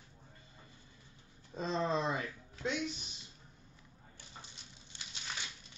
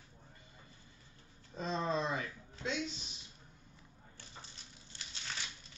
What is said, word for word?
All right, base.